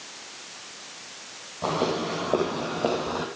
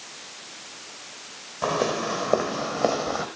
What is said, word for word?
(no speech)